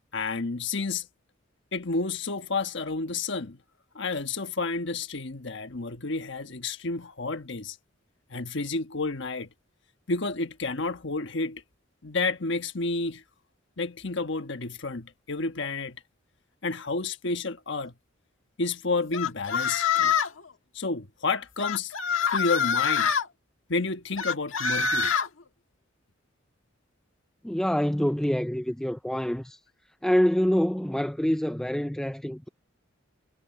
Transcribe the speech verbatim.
And since it moves so fast around the sun, I also find it strange that Mercury has extreme hot days and freezing cold night because it cannot hold heat. That makes me like think about the different every planet and how special Earth is for being balanced too. So what comes to your mind when you think about Mercury? Yeah, I totally agree with your points. And you know, Mercury is a very interesting